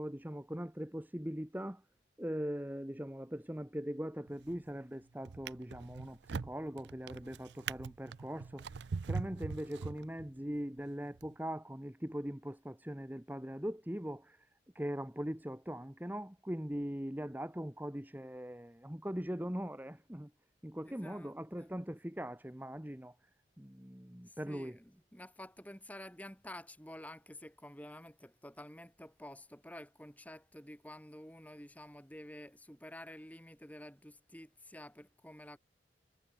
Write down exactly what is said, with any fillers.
diciamo, con altre possibilità, eh, diciamo, la persona più adeguata per lui sarebbe stato, diciamo, uno psicologo che gli avrebbe fatto fare un percorso. Chiaramente invece con i mezzi dell'epoca, con il tipo di impostazione del padre adottivo, che era un poliziotto anche, no? Quindi gli ha dato un codice, un codice d'onore, in qualche modo Esatto. altrettanto efficace, immagino, mm, per lui. Sì, mi ha fatto pensare a The Untouchable, anche se ovviamente è totalmente opposto, però il concetto di quando uno, diciamo, deve superare il limite della giustizia per come la